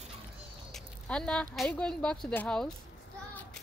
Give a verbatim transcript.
Anna, are you going back to the house? Stop.